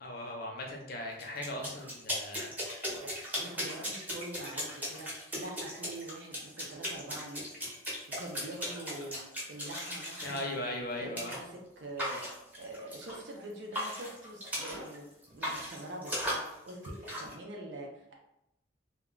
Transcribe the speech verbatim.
هو هو عامة ك كحاجة أصلًا أنا كل مرة تيجي تقول لي معلومة كده، لأ أخلّي واحد ممكن تلاتة، أربعة الناس وكانوا بياكلوا اللحمة أيوه، أيوه، أيوه. ماسك آآ شُفت الفيديو ده أنا شُفته س يعني مش عشان أنا قُلت سامعين ال